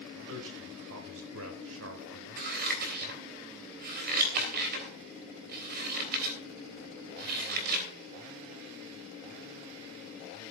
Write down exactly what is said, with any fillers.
thirsty, Thomas breath sharply.